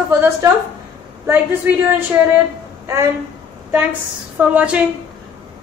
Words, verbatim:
further stuff. Like this video and share it, and thanks for watching.